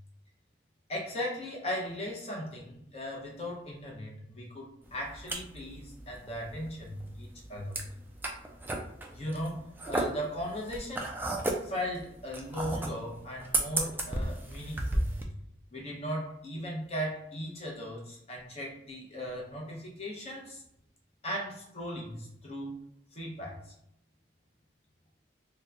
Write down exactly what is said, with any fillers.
Exactly, I realized something. Uh, without internet, we could actually please and the attention each other. You know, uh, the conversation felt uh, longer and more uh, meaningful. We did not even catch each other's and check the uh, notifications and scrollings through feedbacks.